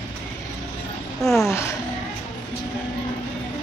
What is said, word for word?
Ah.